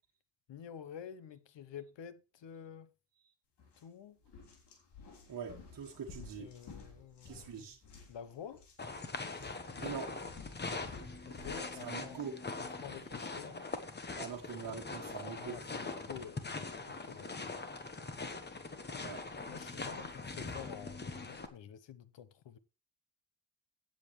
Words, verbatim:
Ni oreille, mais qui répète euh, tout. Ouais, tout ce que tu dis. Qui Euh, suis-je? la voix? Non, Ok, c'est un euh, écho. laisse-moi réfléchir. Alors que la réponse, c'est un Ah, écho. c'est un écho, ouais. Ok, d'accord. Ouais, moi je suis, je suis très fort en... Mais je vais essayer de t'en trouver.